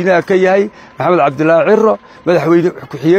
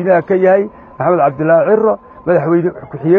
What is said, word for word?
ka yahay maxamed cabdilaahi ciro madaxweyne ku xigeen